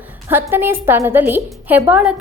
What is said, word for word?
ಹತ್ತನೇ ಸ್ಥಾನದಲ್ಲಿ ಹೆಬ್ಬಾಳ